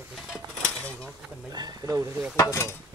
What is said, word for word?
Cái đầu nó cũng cần mấy cái đầu nó không cần rồi.